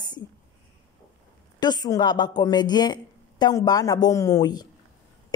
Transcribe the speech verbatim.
to sunga ba comédien tang ba na bon moyi